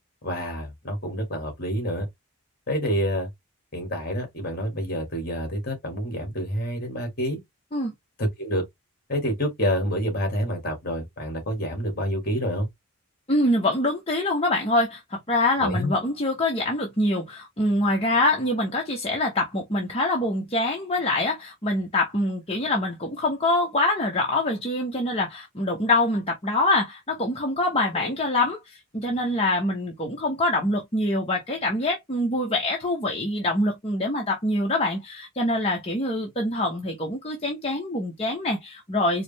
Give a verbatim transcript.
Và nó cũng rất là hợp lý nữa. Thế thì, ờ, hiện tại đó, thì bạn nói bây giờ từ giờ tới Tết bạn muốn giảm từ hai đến ba ký, Ừm. thực hiện được. Thế thì trước giờ hôm bữa giờ ba tháng bạn tập rồi, bạn đã có giảm được bao nhiêu ký rồi hông? Ừm, vẫn đúng ký luôn đó bạn ơi. Thật ra á là Vậy mình á? vẫn chưa có giảm được nhiều. Ừm, ngoài ra á, như mình có chia sẻ là tập một mình khá là buồn chán, với lại á, mình tập, ừm, kiểu như là, mình cũng không có quá là rõ về gym, cho nên là đụng đâu mình tập đó à, nó cũng không có bài bản cho lắm. Cho nên là mình cũng không có động lực nhiều và cái cảm giác, ừm, vui vẻ, thú vị, động lực, ừm, để mà tập nhiều đó bạn. Cho nên là, kiểu như, tinh thần thì cũng cứ chán chán, buồn chán nè, rồi